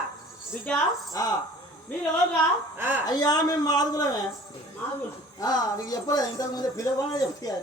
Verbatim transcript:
బిడ్డ మీరు ఎవరురా? అయ్యా మేము మాదుగులమే. నీకు చెప్పలేదు ఇంతకు ముందు పిల్లవాళ్ళ చెప్తే